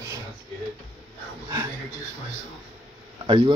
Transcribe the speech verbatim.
Sounds good. I don't believe I introduced myself. Are you